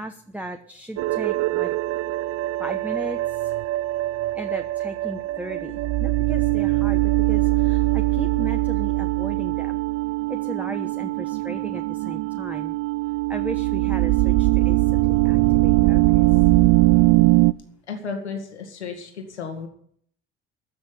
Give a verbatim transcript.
task that should take like five minutes end up taking thirty. Not because they're hard, but because I keep mentally avoiding them. It's hilarious and frustrating at the same time. I wish we had a switch to instantly activate focus. A focus switch could solve